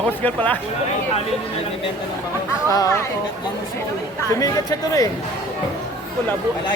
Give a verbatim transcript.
Husgal pala. Ah, sumigat siya to rin. Kulabo.